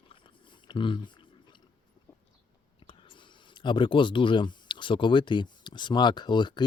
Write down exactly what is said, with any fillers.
М-м. Абрикос дуже соковитий, смак легкий.